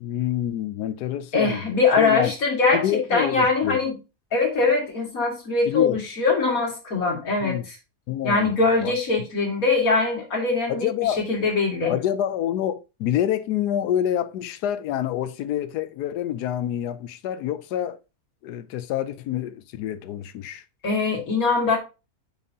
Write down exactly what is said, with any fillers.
Hımm, Eh, enteresan. bir Şey, yani, araştır silüet mi gerçekten, yani, oluşuyor? hani Evet, evet, insan silüeti Silüet. oluşuyor namaz kılan. Hımm. Evet. Yani, Hımm. gölge Bak. şeklinde, yani, alenen net bir Acaba şekilde belli. acaba onu bilerek mi o öyle yapmışlar? Yani, o silüete göre mi camiyi yapmışlar yoksa, eee, tesadüf mü silüet oluşmuş? Eee, inan ben